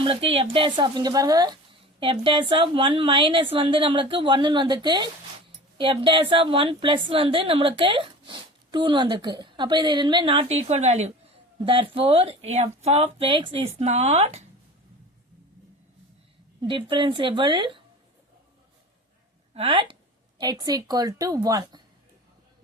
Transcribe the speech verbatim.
நம்மளுக்கு f dash of இங்க பாருங்க f dash of one minus வந்து நம்மளுக்கு one ன்னு வந்திருக்கு f dash of one plus வந்து நம்மளுக்கு two ன்னு வந்திருக்கு அப்ப இது ரெண்டுமே not equal value therefore f of x is not differentiable at x equal to one